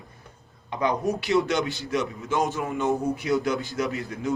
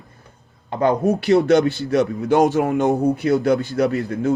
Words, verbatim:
about who killed W C W. For those who don't know who killed W C W, is the New